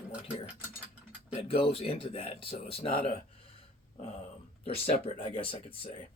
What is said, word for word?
one here that goes into that. So it's not a, um, they're separate, I guess I could say.